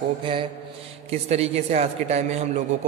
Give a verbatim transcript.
hope है किस तरीके से आज के टाइम में हम लोगों को